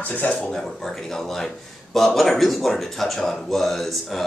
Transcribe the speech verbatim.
successful network marketing online. But what I really wanted to touch on was